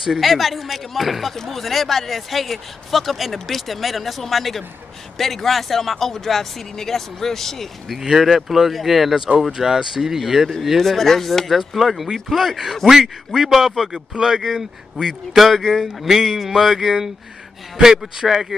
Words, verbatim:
Everybody who making motherfucking moves and everybody that's hating, fuck them and the bitch that made them. That's what my nigga Betty Grind said on my Overdrive C D, nigga. That's some real shit. You hear that plug yeah. again? That's Overdrive C D. You hear that? You hear that? That's, that's, that's plugging. We plug. We we motherfucking plugging. We thugging. Mean mugging. Paper tracking.